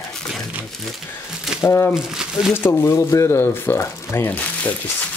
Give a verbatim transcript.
Um, just a little bit of, uh, man, that just